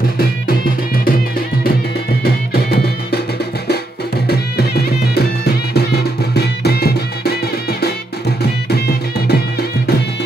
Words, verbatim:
(no speech)